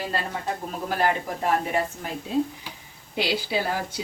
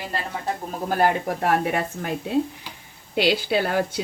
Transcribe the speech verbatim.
అయిందన్నమాట. గుమ్మగుమ్మలాడిపోతా ఉంది రసం అయితే. టేస్ట్ ఎలా వచ్చింది